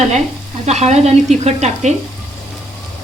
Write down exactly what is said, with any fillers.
झालाय. आता हळद आणि तिखट टाकते.